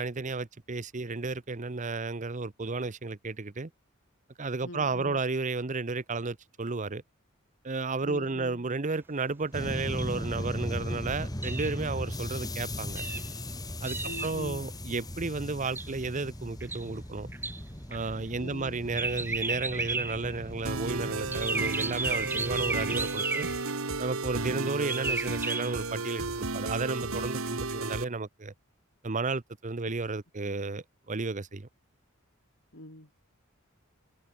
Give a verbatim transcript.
தனித்தனியா வச்சு பேசி ரெண்டு பேருக்கும் என்னென்னங்கிறது ஒரு பொதுவான விஷயங்கள கேட்டுக்கிட்டு, அதுக்கப்புறம் ம். அவரோட அறிவுரைய வந்து ரெண்டு பேரையும் கலந்து வச்சு சொல்லுவாரு. அ அவரு ஒரு ந ம். ரெண்டு பேருக்கும் நடுப்பட்ட நிலையில உள்ள ஒரு நபருங்கிறதுனால ரெண்டு பேருமே அவர் சொல்றத கேட்பாங்க. ம். அதுக்கப்புறம் ம். எப்படி வந்து வாழ்க்கையில எது எதுக்கு முக்கியத்துவம் குடுக்கணும்? ஆ எந்த மாரி நேரங்கள் நேரங்கள எதுல நல்ல நேரங்கள ஓய்வு நேரங்கள செலவிடணும்? இது எல்லாமே அவர் தெளிவான ஒரு அறிவுரை குடுத்து, நமக்கு ஒரு தினந்தோறும் என்னென்ன விஷயங்கள் செய்யலாம்னு ஒரு பட்டியலிட்டு குடுப்பாரு. அத நம்ம தொடர்ந்து பின்பற்றி வந்தாலே நமக்கு இந்த மன அழுத்தத்திலருந்து வெளிய வரதுக்கு வழிவகை செய்யும். ம்.